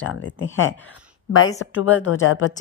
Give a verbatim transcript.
जान लेते हैं। बाईस अक्टूबर दो हज़ार पच्चीस